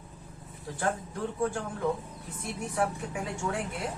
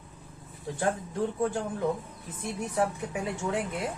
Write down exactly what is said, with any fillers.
तो जब दूर को जब हम लोग किसी भी शब्द के पहले जोड़ेंगे